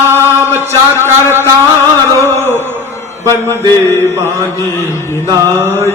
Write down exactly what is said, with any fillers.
नाम चाकर तारो बंदे बागी बिना